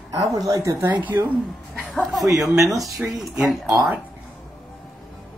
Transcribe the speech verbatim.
I would like to thank you for your ministry in art